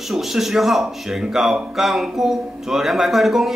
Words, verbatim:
数四十六号宣告港股做了两百块的公益。